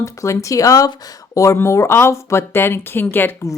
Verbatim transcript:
plenty of or more of, but then it can get